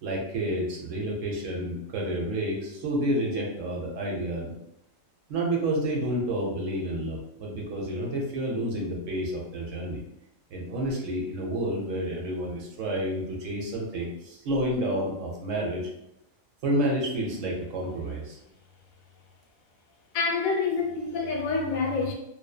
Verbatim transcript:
like kids, relocation, career breaks, so they reject uh, the idea, not because they don't uh, believe in love, but because you know they fear losing the pace of their journey. And honestly, in a world where everyone is trying to chase something, slowing down of marriage for marriage feels like a compromise. Another reason people avoid marriage